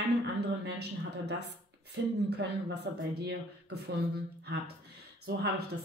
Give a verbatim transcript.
keinem anderen Menschen hat er das finden können, was er bei dir gefunden hat. So habe ich das